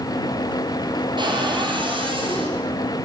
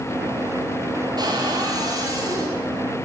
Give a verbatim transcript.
(no speech)